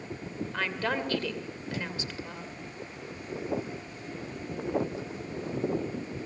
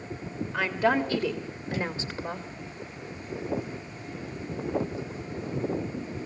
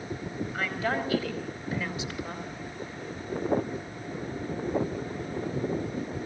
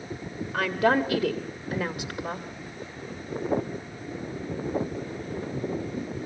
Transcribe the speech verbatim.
I'm done eating, announced Pumbaa.